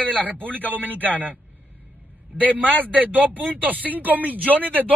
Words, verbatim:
de la República Dominicana de más de dos punto cinco millones de dólares.